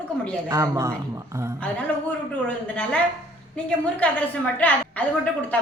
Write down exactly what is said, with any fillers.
கொடுக்க முடியாது. ஆமாம் ஆமாம். அதனால ஊர் விட்டு விழுந்ததுனால நீங்கள் முறுக்கு அதிரசம் மட்டும் அது அது மட்டும் கொடுத்தா